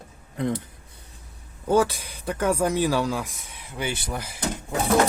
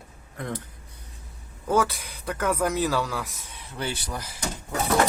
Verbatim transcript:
От така заміна в нас вийшла.